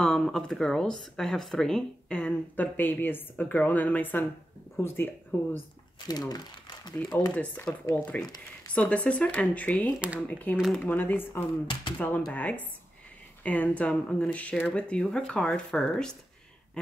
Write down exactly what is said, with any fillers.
um, of the girls. I have three, and the baby is a girl, and then my son, who's the, who's, you know, the oldest of all three. So this is her entry. Um, it came in one of these um, vellum bags, and um, I'm going to share with you her card first.